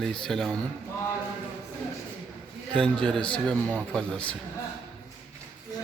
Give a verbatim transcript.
Aleyhisselam'ın tenceresi ve muhafazası.